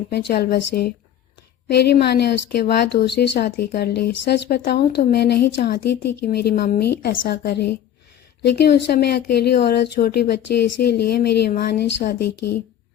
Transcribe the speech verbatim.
में चल बसे। मेरी माँ ने उसके बाद दूसरी शादी कर ली। सच बताऊं तो मैं नहीं चाहती थी कि मेरी मम्मी ऐसा करे, लेकिन उस समय अकेली औरत, छोटी बच्ची, इसीलिए मेरी माँ ने शादी की।